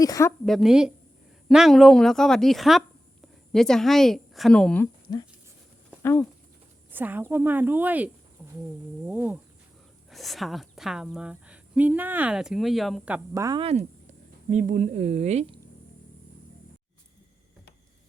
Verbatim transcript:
สวัสดีครับแบบนี้นั่งลงแล้วก็สวัสดีครับเดี๋ยวจะให้ขนมนะเอ้าสาวก็มาด้วยโอ้โหสาวถามมามีหน้าล่ะถึงไม่ยอมกลับบ้านมีบุญเอ๋ย